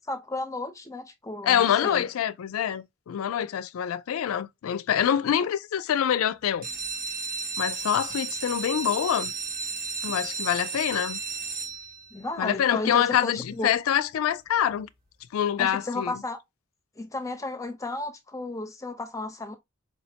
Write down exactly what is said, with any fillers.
Só por uma noite, né? Tipo, É, uma noite, é, pois é. Uma noite, acho que vale a pena. A gente pega, não, nem precisa ser no melhor hotel. Mas só a suíte sendo bem boa, eu acho que vale a pena. Vai, vale a pena, porque uma casa de festa eu acho que é mais caro. Tipo, um lugar assim. Passar... E também, ou então, tipo, se eu vou passar uma semana.